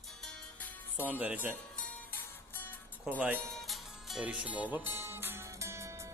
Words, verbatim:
son derece kolay erişimi olup